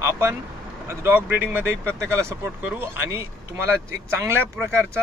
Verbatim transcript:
आपण dog breeding मध्ये प्रत्येकाला सपोर्ट करू आणि तुम्हाला एक चांगल्या प्रकारचा